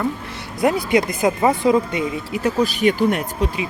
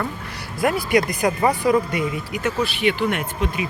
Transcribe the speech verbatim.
замість п'ятдесят два сорок дев'ять. І також є тунець подріб